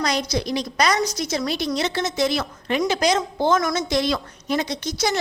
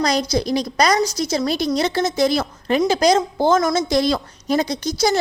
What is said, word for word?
ஆயிடுச்சு. இன்னைக்கு parents teacher meeting இருக்குன்னு தெரியும், ரெண்டு பேரும் போகணும்னு தெரியும். எனக்கு கிச்சனில்